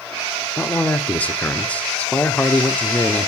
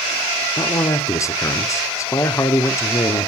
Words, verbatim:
Not long after this occurrence, Squire Hardy went to hear an